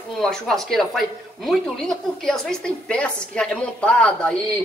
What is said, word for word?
uma churrasqueira faz muito linda, porque às vezes tem peças que já é montada aí,